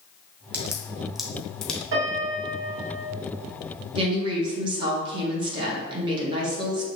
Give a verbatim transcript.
Danny Reeves himself came instead and made a nice little